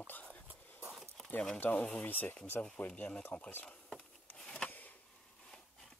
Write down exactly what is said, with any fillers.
Et en même temps, vous vissez, comme ça vous pouvez bien mettre en pression.